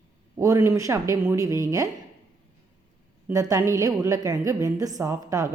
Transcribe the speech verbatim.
ஒரு நிமிஷம் அப்படியே மூடி வைங்க. இந்த தண்ணியிலே உருளைக்கிழங்கு வெந்து சாஃப்டாகும்.